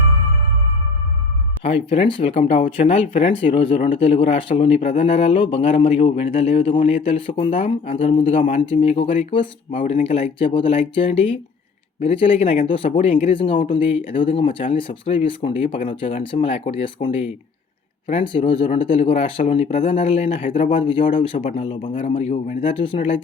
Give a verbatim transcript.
Hi friends, welcome to our channel. Friends, ఈరోజు రెండు తెలుగు రాష్ట్రాల్లోని ప్రధాన నగరాల్లో బంగారం మరియు వెండి ధరలు ఏ విధంగా ఉన్నాయో తెలుసుకుందాం. అందుకని ముందుగా మా నుంచి మీకు ఒక రిక్వెస్ట్, మా వీడియోని ఇంకా లైక్ చేయకపోతే లైక్ చేయండి. మీరు చేయలేక నాకు ఎంతో సపోర్ట్ ఎంకరేజింగ్గా ఉంటుంది. అదేవిధంగా మా ఛానల్ని సబ్స్క్రైబ్ చేసుకోండి, పక్కన వచ్చే గంట సింబల్ యాక్టివేట్ చేసుకోండి. ఫ్రెండ్స్, ఈరోజు రెండు తెలుగు రాష్ట్రాల్లోని ప్రధాన నగరాలైన హైదరాబాద్, విజయవాడ, విశాఖపట్నంలో బంగారం మరియు వెండి ధర చూసినట్లయితే